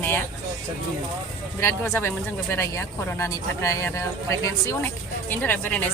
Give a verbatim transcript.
बिराद गोबाव जाबायमोन जोंबो बेरायैया कर'नानि थाखाय आरो प्रेगनेन्सि अनेक बेनि थाखाय बेरायनाय